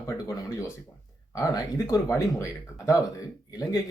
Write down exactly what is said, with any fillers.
பட்டுக்கொண்டு யோசிப்போம். ஆனா இதுக்கு ஒரு வழிமுறை இருக்கு. அதாவது இலங்கைக்கு